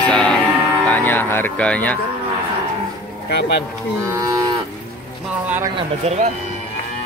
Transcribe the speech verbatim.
Bisa tanya harganya. Kapan? Malah larang nambah jar, Pak.